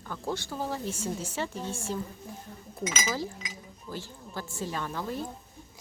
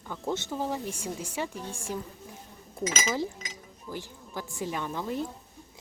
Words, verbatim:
а коштувала вісімдесят вісім. Кухоль, ой, порцеляновий,